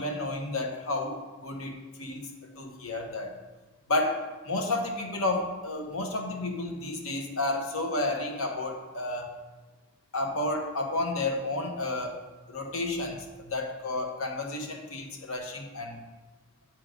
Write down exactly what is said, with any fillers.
even knowing that how good it feels to hear that. But most of the people of uh, most of the people these days are so worrying about uh, about upon their own uh, rotations that co- conversation feels rushing and